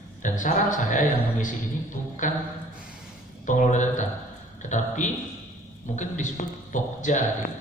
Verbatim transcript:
Dan saran saya yang mengisi ini bukan pengelola data, tetapi mungkin disebut Pokja.